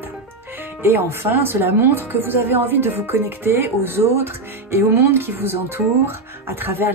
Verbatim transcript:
Et enfin, cela montre que vous avez envie de vous connecter aux autres et au monde qui vous entoure à travers